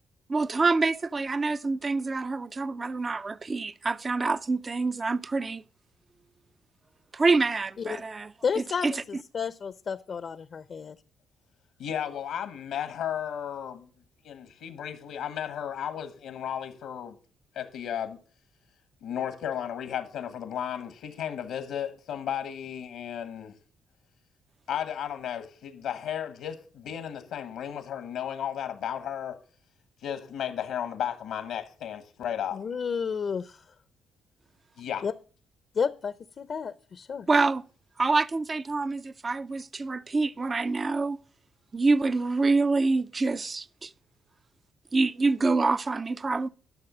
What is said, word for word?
Well, Tom, basically, I know some things about her, which I would rather not repeat. I found out some things, and I'm pretty, pretty mad. Yeah. But uh, there's got to be some special stuff going on in her head. Yeah, well, I met her, and she briefly, I met her, I was in Raleigh for, at the uh, North Carolina Rehab Center for the Blind, and she came to visit somebody, and I, I don't know, she, the hair, just being in the same room with her, knowing all that about her, just made the hair on the back of my neck stand straight up. Ooh. Yeah. Yep, yep, I can see that, for sure. Well, all I can say, Tom, is if I was to repeat what I know, you would really just, you, you'd go off on me, probably.